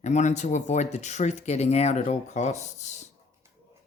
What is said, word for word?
and wanting to avoid the truth getting out at all costs.